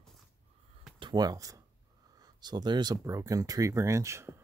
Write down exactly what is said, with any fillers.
twelfth. So there's a broken tree branch